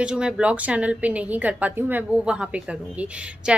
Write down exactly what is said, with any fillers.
जो मैं blog channel पे नहीं कर पाती हूँ मैं वो वहाँ पे करूँगी।